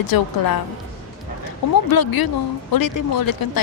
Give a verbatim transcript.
Joke lang. Umo vlog yun oh. Ulitin mo ulit kung tayo